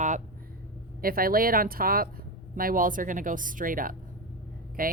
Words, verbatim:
top. If I lay it on top, my walls are going to go straight up.